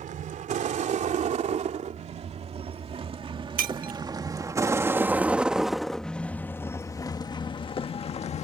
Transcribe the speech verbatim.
(no speech)